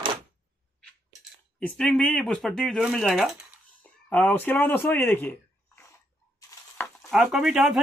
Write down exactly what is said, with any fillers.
Spring भी Bush पट्टी भी दोनों मिल जाएगा। आ, उसके अलावा दोस्तों ये देखिए, आप कभी टायर